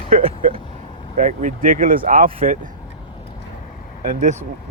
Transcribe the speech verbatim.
like ridiculous outfit, and this